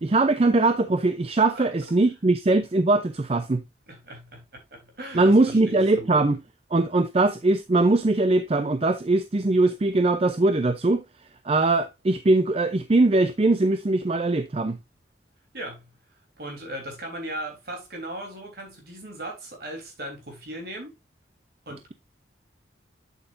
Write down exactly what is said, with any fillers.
Ich habe kein Beraterprofil. Ich schaffe es nicht, mich selbst in Worte zu fassen. Man muss mich erlebt haben. Und, und das ist, man muss mich erlebt haben. Und das ist, diesen U S P, genau das wurde dazu. Äh, ich bin, äh, ich bin, wer ich bin. Sie müssen mich mal erlebt haben. Ja. Und äh, das kann man ja fast genauso, kannst du diesen Satz als dein Profil nehmen und